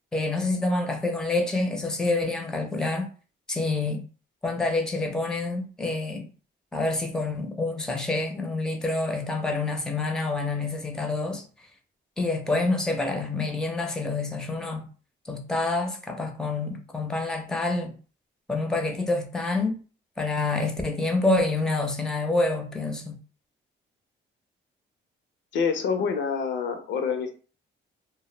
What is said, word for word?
Eh, no sé si toman café con leche, eso sí deberían calcular si cuánta leche le ponen, eh, a ver si con un sachet, un litro, están para una semana o van a necesitar dos. Y después, no sé, para las meriendas y los desayunos, tostadas, capaz con, con pan lactal, con un paquetito están para este tiempo y una docena de huevos, pienso. Che, sos buena organizadora